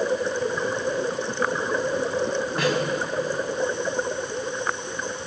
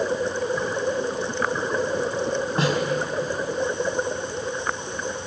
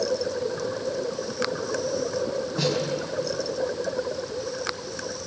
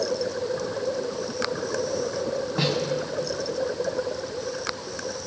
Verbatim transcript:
(no speech)